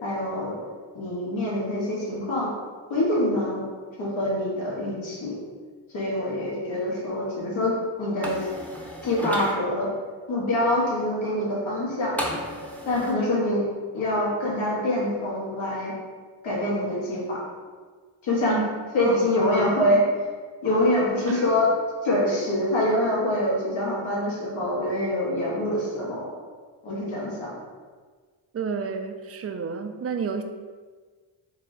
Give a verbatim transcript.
还有你面临的一些情况，不一定能符合你的预期。所以我也觉得说，只能说你的计划和目标只能给你一个方向，但可能说你要更加的变通来改变你的计划。就像飞机永远会，永远不是说准时，它永远会有取消航班的时候，永远有延误的时候，我是这样想的。对，是的。那你有